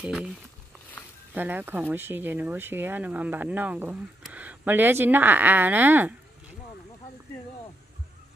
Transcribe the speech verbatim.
แต่แล้วของวิชีจะหนูวิชีอ่ะหนึ่งอันบาทน้องก็มาเลี้ยจีน่าอ่านะ